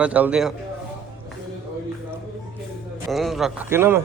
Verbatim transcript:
ਚੱਲਦੇ ਆ ਰੱਖ ਕੇ ਨਾ ਮੈਂ